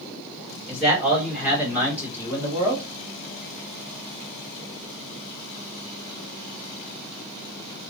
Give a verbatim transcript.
Is that all you have in mind to do in the world?